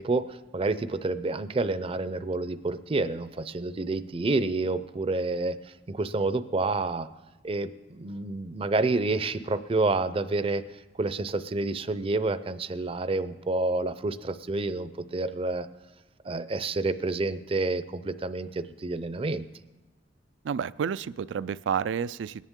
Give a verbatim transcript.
po magari ti potrebbe anche allenare nel ruolo di portiere, no, facendoti dei tiri oppure in questo modo qua e, mhmm, magari riesci proprio ad avere quella sensazione di sollievo e a cancellare un po' la frustrazione di non poter, ehm, essere presente completamente a tutti gli allenamenti. No, beh, quello si potrebbe fare se si